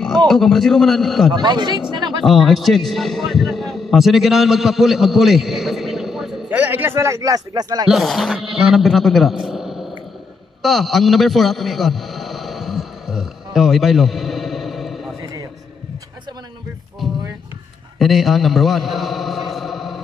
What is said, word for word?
Ito, kamarasiro man na. Exchange na lang. Oh, exchange. Ah, sino ganahan magpapuli, magpuli? I-glass na lang, i-glass, i-glass na lang. Glass, ang number nato nila. Ito, ang number four ato ni Ikon. Oh, ibaylo. Oh, sige, sige. Asa man ang number four? Ini ang number one.